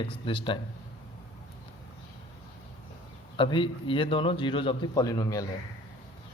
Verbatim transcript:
this time. अभी ये दोनों जीरोज ऑफ द पॉलिनोमियल है,